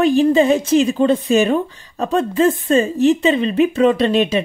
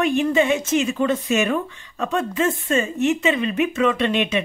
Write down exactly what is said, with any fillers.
இந்த H இது கூட சேரும். அப்போ this ether will be protonated.